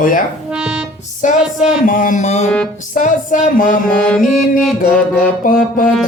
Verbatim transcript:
Oh ya? Sa sa mama, sa sa mama, ni ni ga ga pa pa.